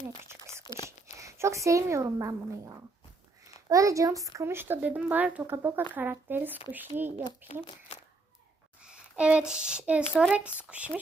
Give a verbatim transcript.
Ne küçük psikoloji. Çok sevmiyorum ben bunu ya. Öyle canım sıkılmış da dedim bari Toka Boka karakteri Squishy'yi yapayım. Evet, e, sonraki Squishy'mi